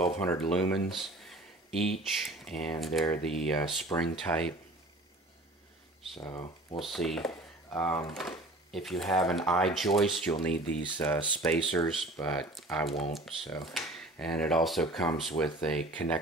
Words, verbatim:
twelve hundred lumens each, and they're the uh, spring type. So we'll see. Um, if you have an I-joist, you'll need these uh, spacers, but I won't. So, and it also comes with a connector